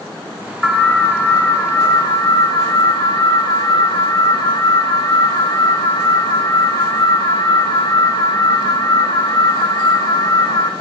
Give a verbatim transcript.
(no speech)